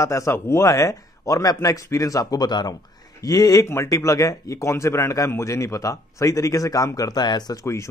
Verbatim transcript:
ऐसा हुआ है और मैं अपना एक्सपीरियंस आपको बता रहा हूं। ये एक मल्टी प्लग है, ये कौन से ब्रांड का है मुझे नहीं पता, सही तरीके से काम करता है, सच कोई इशू